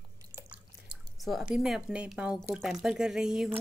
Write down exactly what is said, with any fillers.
सो so, अभी मैं अपने पाँव को पैम्पर कर रही हूँ।